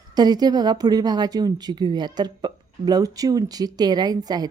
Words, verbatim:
तर इथे बघा पुढील भागाची उंची घेऊया. तर प ब्लाऊजची उंची तेरा इंच आहे.